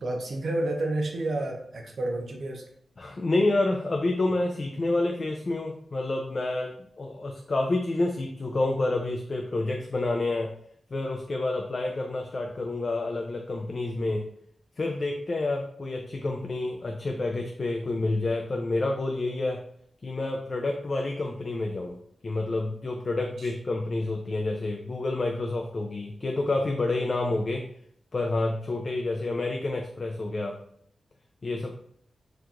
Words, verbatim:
तो आप सीख रहे हो डेटा एनालिस्ट या एक्सपर्ट बन चुके हैं उसके? नहीं यार, अभी तो मैं सीखने वाले फेस में हूँ। मतलब मैं काफ़ी चीज़ें सीख चुका हूँ, पर अभी इस पे प्रोजेक्ट्स बनाने हैं, फिर उसके बाद अप्लाई करना स्टार्ट करूँगा अलग अलग कंपनीज में। फिर देखते हैं यार, कोई अच्छी कंपनी अच्छे पैकेज पे कोई मिल जाए। पर मेरा गोल यही है कि मैं प्रोडक्ट वाली कंपनी में जाऊँ, कि मतलब जो प्रोडक्ट बेस्ड कंपनीज होती हैं, जैसे गूगल, माइक्रोसॉफ्ट होगी, के तो काफ़ी बड़े ही नाम हो गए, पर हाँ छोटे जैसे अमेरिकन एक्सप्रेस हो गया, ये सब